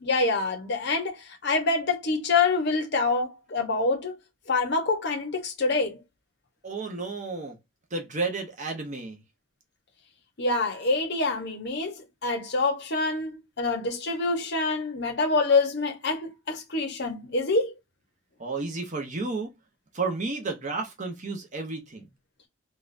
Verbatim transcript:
Yeah, yeah. The, and I bet the teacher will talk about pharmacokinetics today. Oh no, the dreaded anime. Yeah, A D M E means absorption, uh, distribution, metabolism, and excretion. Easy? Oh, easy for you. For me, the graph confused everything.